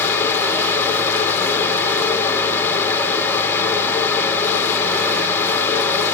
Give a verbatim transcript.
(no speech)